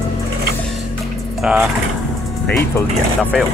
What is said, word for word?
Uh, the Italy and the fail.